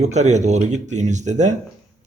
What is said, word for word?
Yukarıya doğru gittiğimizde de